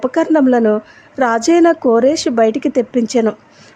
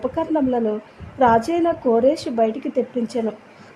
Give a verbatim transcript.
ఉపకరణములను రాజైన కోరెషు బయటికి తెప్పించెను.